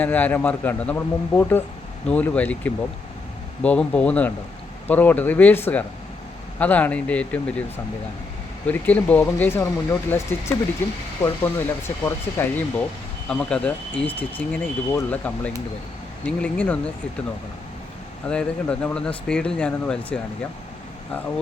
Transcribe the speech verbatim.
ഞാനൊരു അരമാർക്ക് കണ്ടു. നമ്മൾ മുമ്പോട്ട് നൂല് വലിക്കുമ്പം ബോബൻ പോകുന്നത് കണ്ടോ, പുറകോട്ട് റിവേഴ്സ് കറങ്ങും. അതാണ് ഇതിൻ്റെ ഏറ്റവും വലിയൊരു സംവിധാനം. ഒരിക്കലും ബോബൻ കേസ് നമ്മൾ മുന്നോട്ടില്ല, സ്റ്റിച്ച് പിടിക്കും, കുഴപ്പമൊന്നുമില്ല. പക്ഷേ കുറച്ച് കഴിയുമ്പോൾ നമുക്കത് ഈ സ്റ്റിച്ചിങ്ങിന് ഇതുപോലുള്ള കംപ്ലൈൻറ്റ് വരും. നിങ്ങളിങ്ങനെ ഒന്ന് ഇട്ട് നോക്കണം. അതായത് കണ്ടോ, നമ്മളൊന്ന് സ്പീഡിൽ ഞാനൊന്ന് വലിച്ച് കാണിക്കാം.